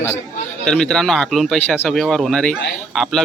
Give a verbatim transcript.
तर मित्रांनो हाकलून पैसे असा व्यवहार होणार आहे. आपला